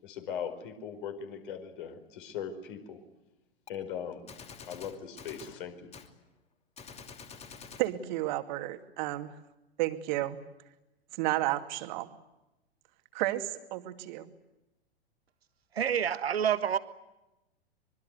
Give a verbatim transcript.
It's about people working together to to serve people. And um, I love this space. Thank you. Thank you, Albert. Um, thank you. It's not optional. Chris, over to you. Hey, I, I love all